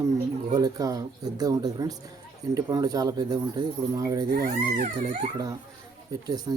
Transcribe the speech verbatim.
గోలెక్క పెద్దగా ఉంటుంది ఫ్రెండ్స్. ఇంటి పనులు చాలా పెద్దగా ఉంటుంది. ఇప్పుడు మామిడి నైవేద్యాలు అయితే ఇక్కడ పెట్టేస్తాం.